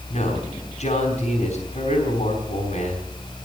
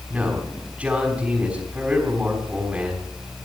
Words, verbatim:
No, John Dean is a very remarkable man.